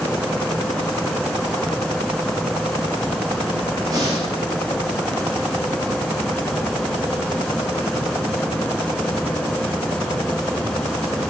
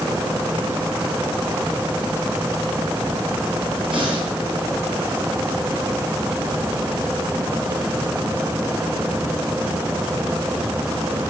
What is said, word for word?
(no speech)